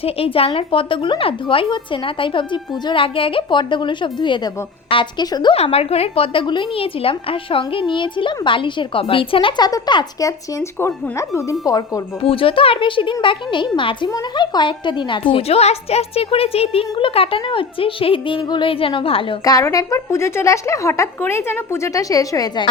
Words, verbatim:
এই জানলার পর্দাগুলো না ধোয়াই হচ্ছে না, তাই ভাবছি পুজোর আগে আগে পর্দাগুলো সব ধুয়ে দেবো। আজকে শুধু আমার ঘরের পর্দাগুলোই নিয়েছিলাম আর সঙ্গে নিয়েছিলাম বালিশের কভার। বিছানার চাদরটা আজকে আর চেঞ্জ করবো না, দুদিন পর করব। পুজো তো আর বেশি দিন বাকি নেই, মাঝে মনে হয় কয়েকটা দিন আছে। পুজো আসতে আসতে করে যেই দিনগুলো কাটানো হচ্ছে সেই দিনগুলোই যেন ভালো, কারণ একবার পুজো চলে আসলে হঠাৎ করেই যেন পুজোটা শেষ হয়ে যায়।